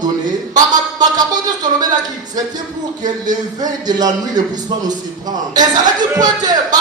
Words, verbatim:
donné. C'était pour que le vin de la nuit ne puisse pas nous surprendre.